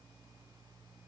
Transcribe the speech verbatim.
(no speech)